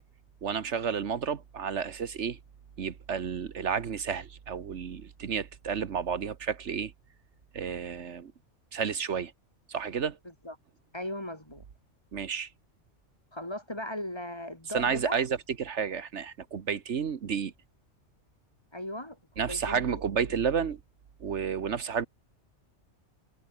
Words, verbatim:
وانا مشغل المضرب على اساس ايه؟ يبقى ال- العجن سهل، او الدنيا تتقلب مع بعضيها بشكل ايه، آه سلس شويه. صح كده؟ بالظبط. ايوه مظبوط. ماشي. خلصت بقى ال- بس انا الضرب عايز ده. عايز افتكر حاجه، احنا احنا كوبايتين دقيق، ايوه نفس كوبايتين حجم دقيق. كوبايه اللبن و... ونفس حجم